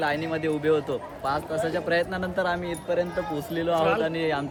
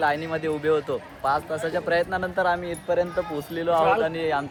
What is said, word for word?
लाईनीमध्ये उभे होतो. पाच तासाच्या प्रयत्नानंतर आम्ही इथपर्यंत पोहोचलेलो आहोत आणि